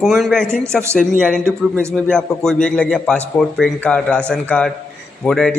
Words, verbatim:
document भी I think सब same ही, identity proof में इसमें भी आपका कोई भी एक लग गया, passport, pan card, ration card, voter I D